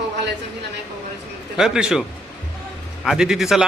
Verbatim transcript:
घालायचं हिला नाही खाऊ घालायचं. होय प्रिशू, आधी दिदीचा